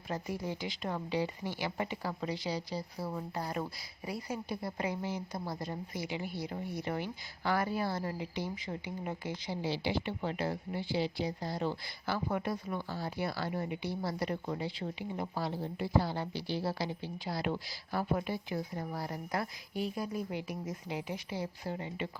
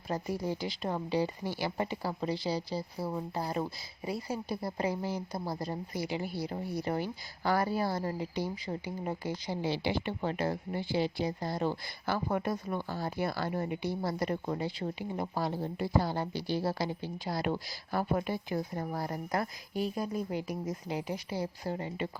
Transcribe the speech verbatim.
ప్రతి లేటెస్ట్ అప్డేట్స్ని ఎప్పటికప్పుడు షేర్ చేస్తూ ఉంటారు. రీసెంట్గా ప్రేమ ఎంత మధురం సీరియల్ హీరో హీరోయిన్ ఆర్య నుండి team shooting location latest ఫొటోస్ను share చేశారు. ఆ ఫొటోస్లో ఆర్య నుండి టీం అందరూ కూడా షూటింగ్లో పాల్గొంటూ చాలా బిజీగా కనిపించారు. ఆ ఫొటోస్ చూసిన వారంతా eagerly waiting this latest episode అంటూ